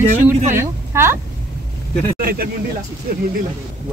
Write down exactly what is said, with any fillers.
जेवण करू? हा मुंडीला मुंडीला